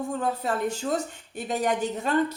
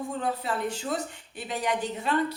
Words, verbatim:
vouloir faire les choses, et bien il y a des grains